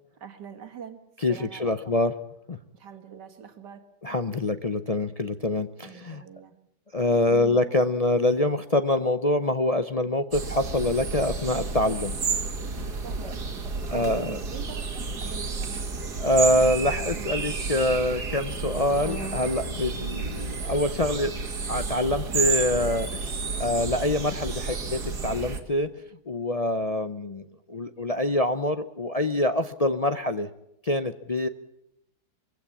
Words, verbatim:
أهلًا، أهلًا، كيفِك، السلام شو عليكم. الأخبار؟ الحمد لله، شو الأخبار؟ الحمد لله كله تمام، كله تمام. الحمد لله. آآ إمم. لكن لليوم اخترنا الموضوع ما هو أجمل موقف حصل لك أثناء التعلم؟ صحيح، صحيح. آآ أنت بتحب ال آآ رح أسألِك آه، كام سؤال اهم. هلأ ب أول شغلة ع اتعلمتِ آآ لأي مرحلة بحياتِك اتعلمتِ وآمم ول ولأي عُمر، وأي أفضل مرحلة كانت ب